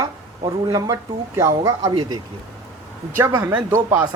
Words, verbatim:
और rule number two क्या होगा अब ये देखिए, जब हमें दो पास